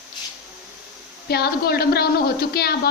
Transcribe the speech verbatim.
प्याज golden brown हो चुके हैं। अब